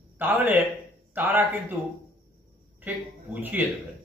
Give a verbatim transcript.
তাহলে তারা কিন্তু ঠিক বুঝিয়ে দেবেন।